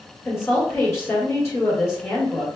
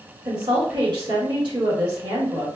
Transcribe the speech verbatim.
Consult page seventy-two of this handbook